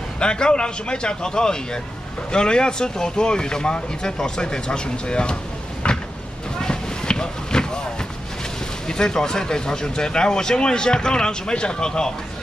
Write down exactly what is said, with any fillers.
来，高人想要吃土托鱼的，有人要吃土托鱼的吗？伊这大细地查询这啊。伊这大细地查询这，来，我先问一下，高人想要吃土托？